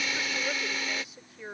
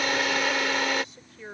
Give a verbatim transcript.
secure